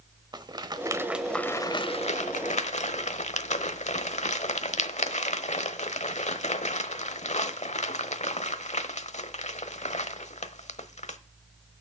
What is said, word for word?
(no speech)